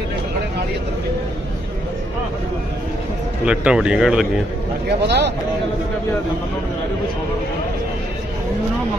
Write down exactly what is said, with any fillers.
लाइटां बड़ियां घट लगियां।